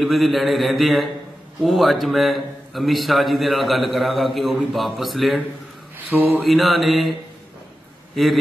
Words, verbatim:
ਦੇ ਲੈਣੇ ਰਹਿੰਦੇ ਆ ਉਹ ਅੱਜ ਮੈਂ ਅਮਿਤ ਸ਼ਾਹ ਜੀ ਦੇ ਨਾਲ ਗੱਲ ਕਰਾਂਗਾ ਕਿ ਉਹ ਵੀ ਵਾਪਸ ਲੈਣ। ਸੋ ਇਹਨਾਂ ਨੇ ਇਹ